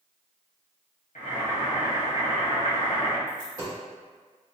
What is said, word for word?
(no speech)